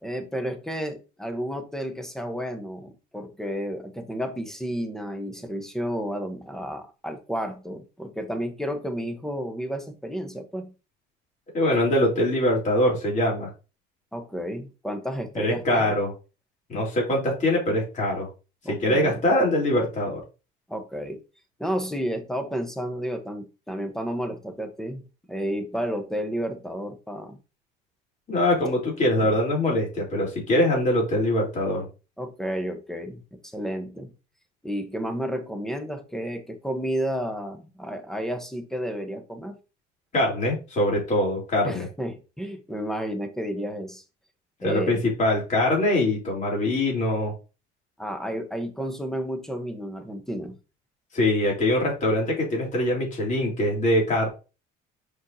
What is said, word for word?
Eh, pero es que algún hotel que sea bueno, porque que tenga piscina y servicio a dom- a- al cuarto, porque también quiero que mi hijo viva esa experiencia, pues. Y bueno, anda el Hotel Libertador, se llama. Ok, ¿cuántas Pero es estrellas tiene? caro. No sé cuántas tiene, pero es caro. Si Ok, quieres gastar, anda el Libertador. ok. No, sí, he estado pensando, digo, tam- también para no molestarte a ti, eh, ir para el Hotel Libertador, para... No, como tú quieras, la verdad no es molestia, pero si quieres, anda el Hotel Libertador. Ok, ok, excelente. ¿Y qué más me recomiendas? ¿Qué, qué comida hay, hay así que debería comer? Carne, sobre todo, carne. Me imaginé que dirías eso. O sea, lo Eh, principal, carne y tomar vino. ah, ahí, ahí consumen mucho vino en Argentina. Sí, aquí hay un restaurante que tiene estrella Michelin, que es de carne.